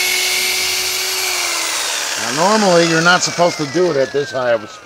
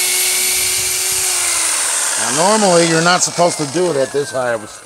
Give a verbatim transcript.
Now normally you're not supposed to do it at this high of a speed.